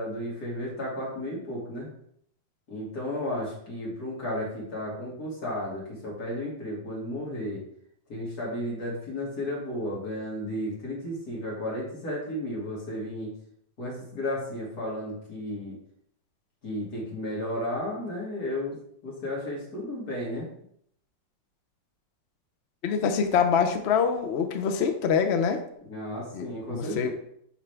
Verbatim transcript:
do enfermeiro tá quatro mil e pouco, né? Então eu acho que para um cara que está concursado, que só perde o emprego quando morrer, tem estabilidade financeira boa, ganhando de trinta e cinco a quarenta e sete mil, você vir com essas gracinhas falando que, que tem que melhorar, né? Eu, você acha isso tudo bem, né? Ele tá assim que tá abaixo para o, o que você entrega, né? Ah, sim, com certeza. Você